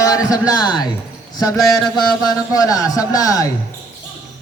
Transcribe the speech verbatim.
Sablay. Sablay ang nagpapapa ng bola. Sablay.